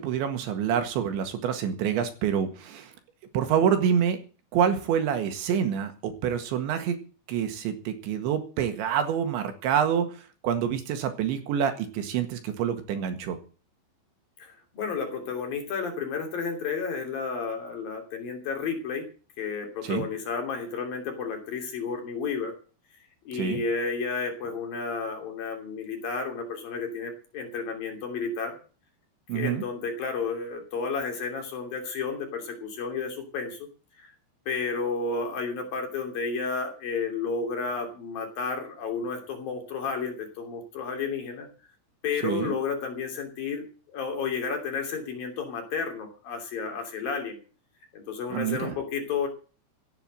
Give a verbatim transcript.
pudiéramos hablar sobre las otras entregas, pero por favor dime cuál fue la escena o personaje que se te quedó pegado, marcado cuando viste esa película y que sientes que fue lo que te enganchó. Bueno, la protagonista de las primeras tres entregas es la, la teniente Ripley, que Sí, protagonizada magistralmente por la actriz Sigourney Weaver. Y sí, ella es pues una, una militar, una persona que tiene entrenamiento militar, que, en ujú, donde, claro, eh, todas las escenas son de acción, de persecución y de suspenso, pero hay una parte donde ella eh, logra matar a uno de estos monstruos aliens, de estos monstruos alienígenas, pero sí, logra también sentir o, o llegar a tener sentimientos maternos hacia, hacia el alien. Entonces ah, una escena un mira, poquito